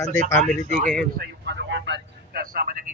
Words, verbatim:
Sunday family day kayo.